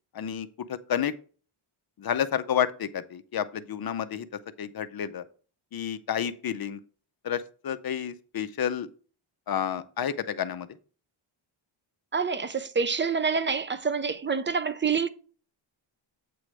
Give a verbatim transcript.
आणि कुठं कनेक्ट झाल्यासारखं वाटते का ते, की आपल्या जीवनामध्येही तसं काही घडलेलं, की काही फिलिंग, तर असं काही स्पेशल आहे का त्या गाण्यामध्ये? अ, नाही असं स्पेशल म्हणायला नाही. असं म्हणजे एक म्हणतो ना आपण फिलिंग